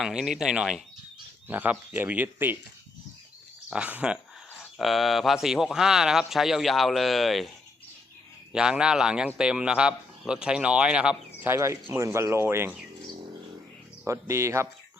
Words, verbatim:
นิดๆหน่อยๆนะครับอย่าไปยึดติเอ่อภาษีหกห้านะครับใช้ยาวๆเลยยางหน้าหลังยังเต็มนะครับรถใช้น้อยนะครับใช้ไว้หมื่นกว่าโลเองรถดีครับ